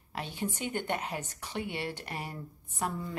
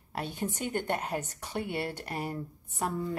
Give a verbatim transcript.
Uh, you can see that that has cleared and some